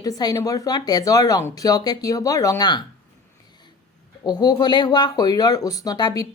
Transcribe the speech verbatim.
এইটো চাৰি নম্বৰ চোৱা তেজৰ ৰং থিয়কে কি হ'ব ৰঙা অসুখ হ'লে হোৱা শৰীৰৰ উষ্ণতা বৃদ্ধি